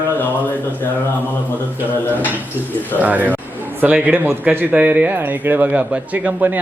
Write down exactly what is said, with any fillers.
गावाला येतात त्यावेळेला आम्हाला मदत करायला येतात. अरे चला, इकडे मोदकाची तयारी आहे आणि इकडे बघा बच्चे कंपनी